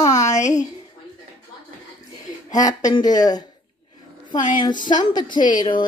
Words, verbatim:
I happened to find some potatoes